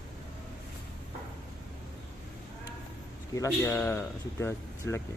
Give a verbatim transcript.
Sekilas ya sudah jelek ya.